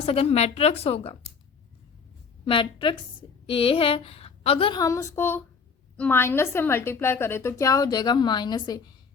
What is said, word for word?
अगर मैट्रिक्स होगा, matrix A है, अगर हम उसको माइनस से मल्टीप्लाई करें तो क्या हो जाएगा, माइनस ए।